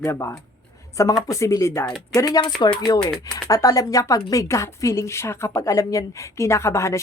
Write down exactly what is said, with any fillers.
Diba? Sa mga posibilidad. Ganun yung Scorpio eh. At alam niya pag may gut feeling siya, kapag alam niyan kinakabahan na